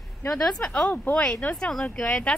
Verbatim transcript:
No, those, oh boy, those don't look good. That's